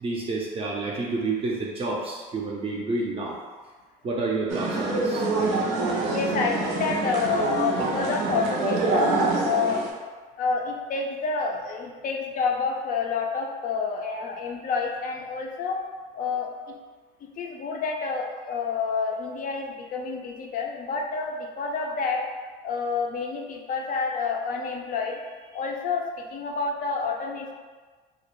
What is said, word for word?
these days they are likely to replace the jobs human being doing now. What are your thoughts on this? Yes, I think that uh, because of automation, uh, it takes the it takes job of a lot of uh, uh, employees, and also uh, it, it is good that uh, uh, India is becoming digital, but uh, because of that, uh, many people are uh, unemployed. Also, speaking about the automation.